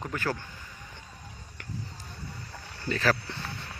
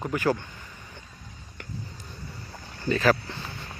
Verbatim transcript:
คุณผู้ชมนี่ครับ